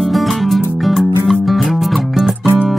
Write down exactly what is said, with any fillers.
(no speech)